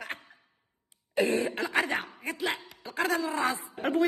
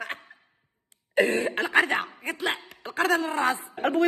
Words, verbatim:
القردة قلت له القردة للراس.